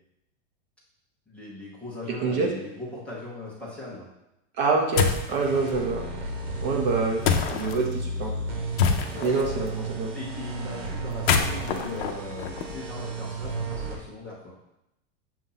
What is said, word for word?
Les les gros Les avions, là, les Quinjet? les gros porte-avions, heu, spatial, là. Ah OK. Ah je vois, je vois, je vois. Ouais, bah, je vois qui tu parles. Mais non, c'est n'importe quoi. Et et il a une chute dans la fusée, heu, tu sais, genre, il était en stage, en stage secondaire, quoi.